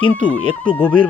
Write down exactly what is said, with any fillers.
কিন্তু একটু গভীর